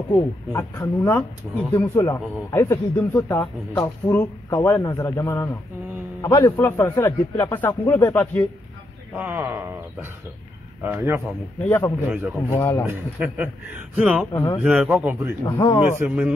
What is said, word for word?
ko akanuna idemuso la ayi fait que idemuso ta ka furu ka wala nazara jamana na aba le fula français la depuis la parce que Congolo be papier ah ah il y a famu il y a famu voilà sinon je n'avais pas compris mais c'est